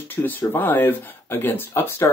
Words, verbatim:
to survive against upstart